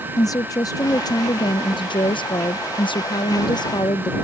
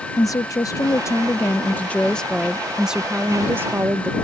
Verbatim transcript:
And so Tristram returned again into Joyous Gard, and Sir Palomides followed the